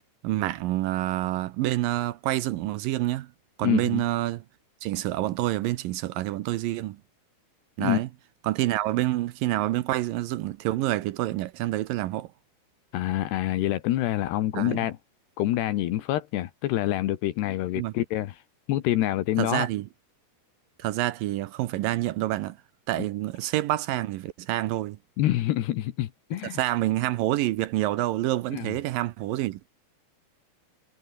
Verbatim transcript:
Mảng ờ, bên ờ, quay dựng riêng nhá, còn bên Ừ. ờ, chỉnh sửa bọn tôi, ở bên chỉnh sửa thì bọn tôi riêng Ừ. đấy. Còn khi nào ở bên khi nào ở bên quay dựng, dựng thiếu người thì tôi lại nhảy sang đấy tôi làm hộ À, à vậy là tính ra là ông cũng đấy. đa cũng đa nhiệm phết nha, tức là làm được việc này và việc Nhưng mà kia, muốn team nào là team thật ra đó. thì thật ra thì không phải đa nhiệm đâu bạn ạ, tại ngựa- sếp bắt sang thì phải sang thôi. Thật ra mình ham hố gì việc nhiều đâu, lương vẫn thế thì ham hố gì.